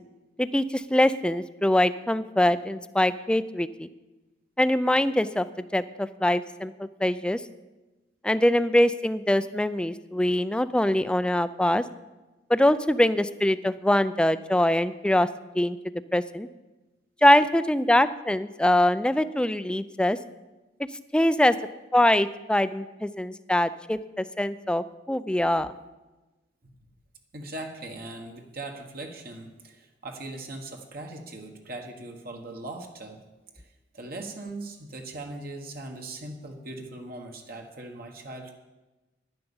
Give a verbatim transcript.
They teach us lessons, provide comfort, inspire creativity, and remind us of the depth of life's simple pleasures. And in embracing those memories, we not only honor our past, but also bring the spirit of wonder, joy, and curiosity into the present. Childhood, in that sense, uh, never truly leaves us. It stays as a quiet, guiding presence that shapes the sense of who we are. Exactly, and with that reflection, I feel a sense of gratitude gratitude for the laughter, the lessons, the challenges, and the simple, beautiful moments that filled my childhood.